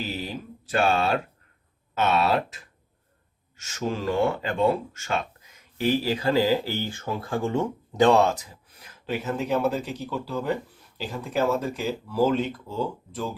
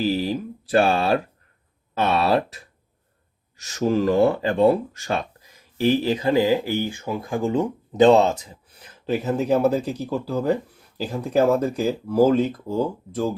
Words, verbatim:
তিন, চার, আট, শূন্য এবং সাত, এই এখানে এই সংখ্যাগুলো দেওয়া আছে। তো এখান থেকে আমাদেরকে কি করতে হবে, এখান থেকে আমাদেরকে মৌলিক ও যৌগিক